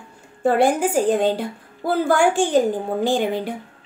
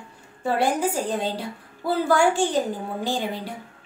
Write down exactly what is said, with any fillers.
தொடர்ந்து செய்ய வேண்டும். உன் வாழ்க்கையில் நீ முன்னேற வேண்டும்.